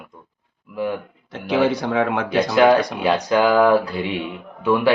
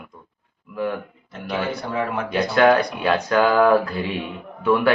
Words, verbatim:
टक्केवारी सम्राट मध्ये याच्या याच्या घरी दोनदा